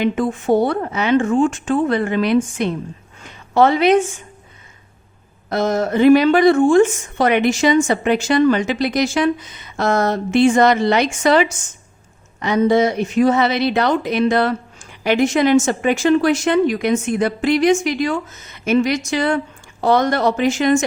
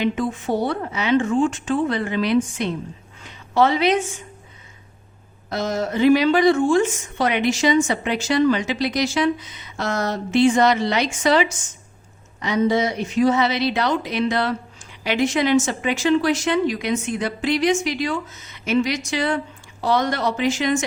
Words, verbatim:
into four and root two will remain same. Always uh, remember the rules for addition, subtraction, multiplication. Uh, these are like certs, and uh, if you have any doubt in the addition and subtraction question, you can see the previous video in which uh, all the operations